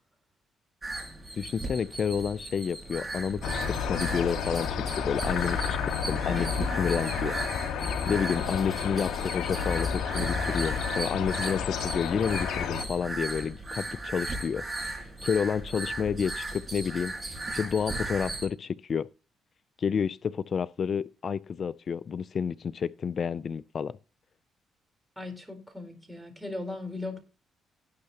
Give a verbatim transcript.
Düşünsene Keloğlan şey yapıyor. Anamı kışkırtma videoları falan çekiyor böyle. Annemi kışkırttım. Annesini sinirlendiriyor. Ne bileyim annesini yaptı hoca falan hepsini bitiriyor. Sonra annesi buna çok kızıyor. Yine mi bitirdin falan diye böyle kalk git çalış diyor. Keloğlan çalışmaya diye çıkıp ne bileyim işte doğa fotoğrafları çekiyor. Geliyor işte fotoğrafları ay kıza atıyor. Bunu senin için çektim beğendin mi falan. Ay çok komik ya. Keloğlan vlog